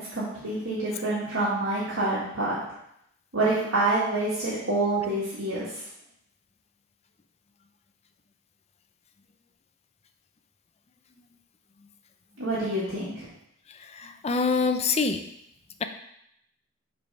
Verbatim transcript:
completely different from my current path? What if I wasted all these years? What do you think? Um, see,